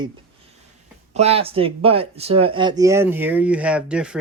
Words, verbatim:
plastic, but so at the end here you have different